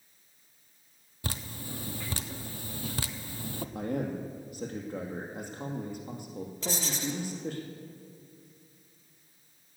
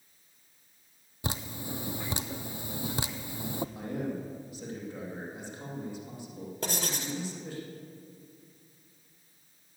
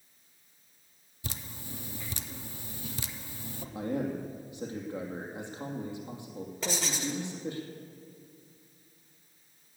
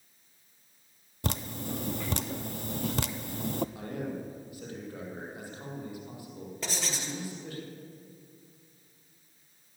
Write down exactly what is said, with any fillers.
I am, said Hoopdriver as calmly as possible. That seems sufficient.